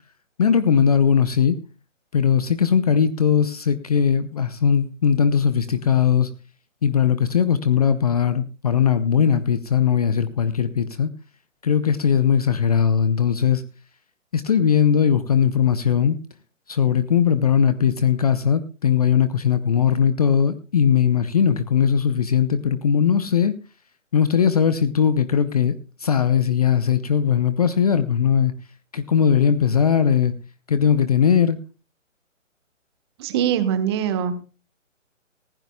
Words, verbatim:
Me han recomendado algunos, sí, pero sé que son caritos, sé que ah, son un tanto sofisticados y para lo que estoy acostumbrado a pagar para una buena pizza, no voy a decir cualquier pizza, creo que esto ya es muy exagerado. Entonces, estoy viendo y buscando información sobre cómo preparar una pizza en casa. Tengo ahí una cocina con horno y todo y me imagino que con eso es suficiente, pero como no sé, me gustaría saber si tú, que creo que sabes y ya has hecho, pues me puedes ayudar, pues, ¿no? Eh, que cómo debería empezar, eh, qué tengo que tener. Sí, Juan Diego.